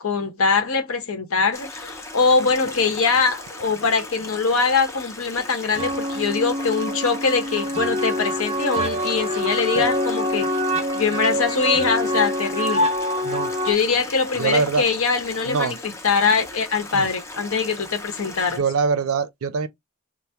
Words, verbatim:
contarle, presentarse, o bueno, que ella, o para que no lo haga como un problema tan grande, porque yo digo que un choque de que, bueno, te presente y, aún- y enseguida le digas como que yo embaracé a su hija, o sea, terrible. No, Yo diría que lo yo primero la es que verdad, ella al menos le no, manifestara eh, al padre antes de que tú te presentaras. yo la verdad, yo también